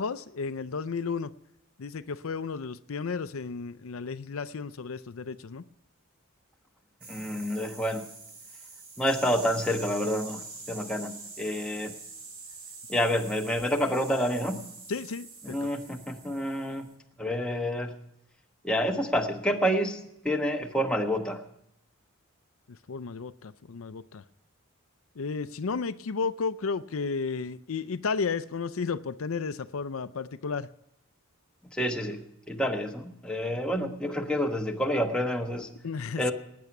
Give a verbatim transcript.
en el dos mil uno. Dice que fue uno de los pioneros en, en la legislación sobre estos derechos, ¿no? Mm, bueno, no he estado tan cerca, la verdad, no. Qué bacana. Eh, y a ver, me, me, me toca preguntar a mí, ¿no? Sí, sí. A ver. Ya, eso es fácil. ¿Qué país tiene forma de bota? Forma de bota, forma de bota. Eh, si no me equivoco, creo que Italia es conocido por tener esa forma particular. Sí, sí, sí. Italia es, ¿no? Eh, bueno, yo creo que desde el colegio aprendemos. Es, es